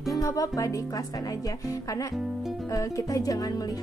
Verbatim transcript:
ya nggak apa-apa, diikhlaskan aja, karena uh, kita jangan melihat